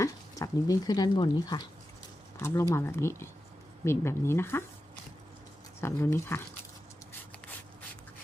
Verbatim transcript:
จับริบบิ้นขึ้นด้านบนนี้ค่ะพับลงมาแบบนี้บิดแบบนี้นะคะสำหรับรูนี้ค่ะ